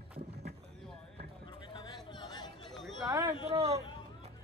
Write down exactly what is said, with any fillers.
Pero que está dentro, está dentro. Está dentro.